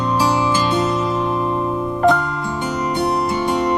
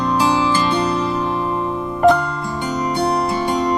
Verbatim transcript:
(no speech)